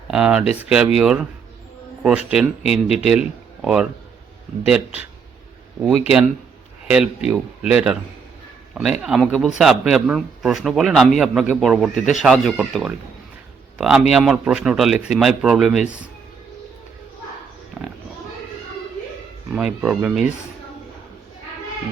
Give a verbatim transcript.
uh, describe your question in detail or that we can help you later. মানে আমাকে বলছে আপনি আপনার প্রশ্ন বলেন, আমি আপনাকে পরবর্তীতে সাহায্য করতে পারি। তো আমি আমার প্রশ্নটা লিখছি, my problem is my problem is